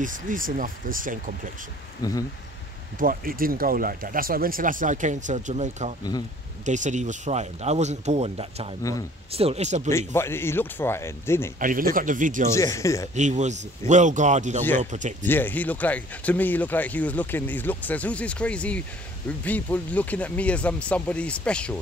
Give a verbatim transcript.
It's least enough the same complexion. Mm-hmm. But it didn't go like that. That's why when Selassie came to Jamaica, mm-hmm. they said he was frightened. I wasn't born that time, mm-hmm. but still, it's a belief. He, but he looked frightened, didn't he? And if you look it, at the videos, yeah, yeah. he was well guarded and yeah. well protected. Yeah, he looked like, to me, he looked like he was looking, his look says, who's this crazy people looking at me as I'm somebody special?